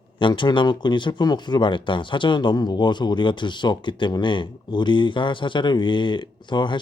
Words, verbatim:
양철 나무꾼이 슬픈 목소리로 말했다. 사자는 너무 무거워서 우리가 들 수 없기 때문에 우리가 사자를 위해서 할